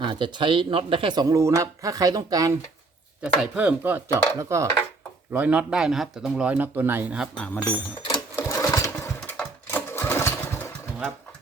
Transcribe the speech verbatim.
อาจจะใช้น็อตได้แค่สองรูนะครับถ้าใครต้องการจะใส่เพิ่มก็เจาะแล้วก็ร้อยน็อตได้นะครับแต่ต้องร้อยน็อตตัวในนะครับอ่ามาดูนะครับ